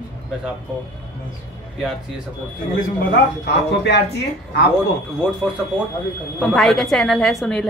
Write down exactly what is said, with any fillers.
बस आपको प्यार चाहिए, सपोर्ट चाहिए। इंग्लिश में बता, आपको प्यार चाहिए, आपको वोट फॉर सपोर्ट। तो भाई का चैनल है सुनील